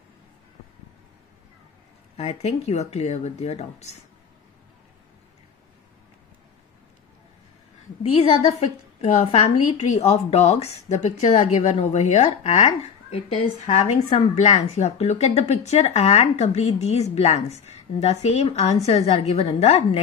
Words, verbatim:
I think you are clear with your doubts. These are the uh, family tree of dogs. The pictures are given over here and it is having some blanks. You have to look at the picture and complete these blanks. And the same answers are given in the next.